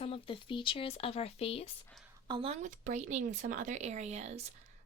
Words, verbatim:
some of the features of our face, along with brightening some other areas